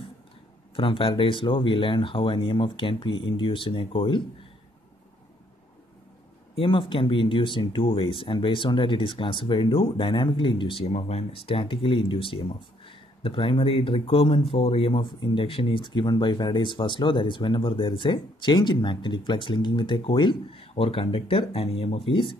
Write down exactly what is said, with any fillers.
From Faraday's law, we learned how an E M F can be induced in a coil. E M F can be induced in two ways, and based on that it is classified into dynamically induced E M F and statically induced E M F. The primary requirement for E M F induction is given by Faraday's first law, that is whenever there is a change in magnetic flux linking with a coil or conductor, an E M F is